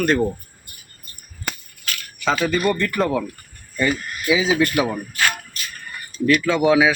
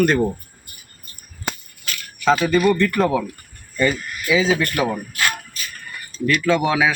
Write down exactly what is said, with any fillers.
দিব, সাথে দিব বিট লবণ। এই এই যে বিট লবণ, বিট লবণের